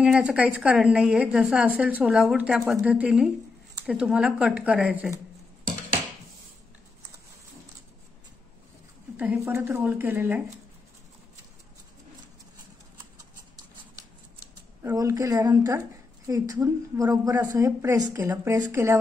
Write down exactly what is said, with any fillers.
घेण्याचं काहीच कारण नाहीये, जसं असेल सोलावूड त्या पद्धतीने ते तुम्हाला कट करायचंय। आता हे परत रोल केलेलं आहे। रोल केल्यानंतर इथून बरोबर असं हे प्रेस केलं, प्रेस केल्यावर